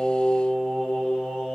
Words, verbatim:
Oh.